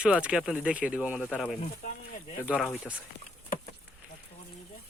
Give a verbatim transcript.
আজকে আপনাদের দেখিয়ে দেবো আমাদের তারাবাই ধরা হইতেছে।